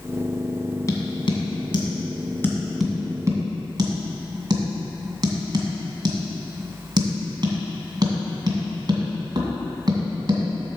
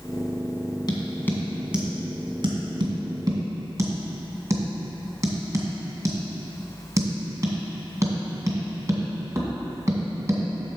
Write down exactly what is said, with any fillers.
(no speech)